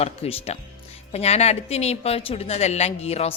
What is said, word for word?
അവർക്കും ഇഷ്ടം. അപ്പം ഞാൻ അടുത്തിനിയിപ്പോൾ ചുടുന്നതെല്ലാം ഗീ റോസ്റ്റ്